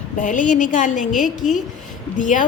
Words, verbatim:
पहले ये निकाल लेंगे कि दिया